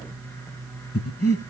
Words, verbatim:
(no speech)